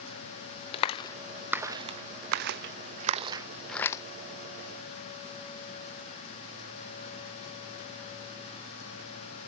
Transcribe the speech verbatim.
(no speech)